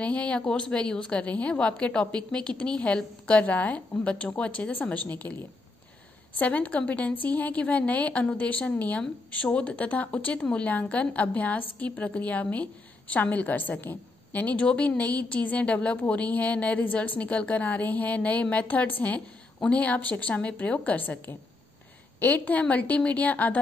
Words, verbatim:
रहे हैं या कोर्स वेयर यूज़ कर रहे हैं वो आपके टॉपिक में कितनी हेल्प कर रहा है उन बच्चों को अच्छे से समझने के लिए। सेवेंथ कॉम्पिटेंसी है कि वह नए अनुदेशन नियम, शोध तथा उचित मूल्यांकन अभ्यास की प्रक्रिया में शामिल कर सकें। यानी जो भी नई चीज़ें डेवलप हो रही हैं, नए रिजल्ट्स निकल कर आ रहे हैं, नए मेथड्स हैं, उन्हें आप शिक्षा में प्रयोग कर सकें। एट्थ है मल्टीमीडिया आधारित